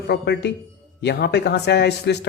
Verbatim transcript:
property यहाँ पे कहाँ से आया इस लिस्ट